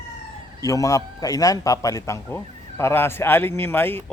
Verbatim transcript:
Yung mga kainan, papalitan ko. Para si Aling Mimay